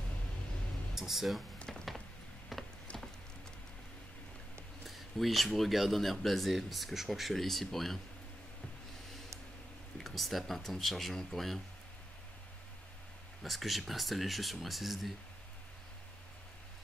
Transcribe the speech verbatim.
Ça. Oui, je vous regarde en air blasé parce que je crois que je suis allé ici pour rien. Et qu'on se tape un temps de chargement pour rien. Parce que j'ai pas installé le jeu sur mon S S D.